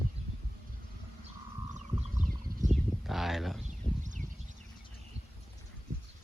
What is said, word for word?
ตายแล้ว